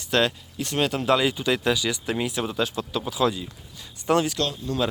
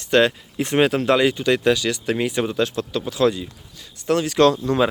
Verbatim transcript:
I w sumie tam dalej tutaj też jest to miejsce, bo to też pod to podchodzi. Stanowisko numer